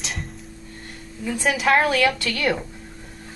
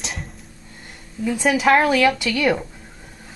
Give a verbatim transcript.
It's entirely up to you.